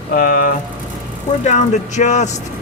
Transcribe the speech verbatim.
Uh, we're down to just